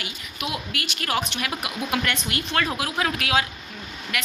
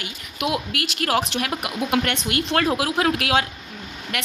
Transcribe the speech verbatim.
तो बीच की रॉक्स जो है वो कंप्रेस हुई, फोल्ड होकर ऊपर उठ गई और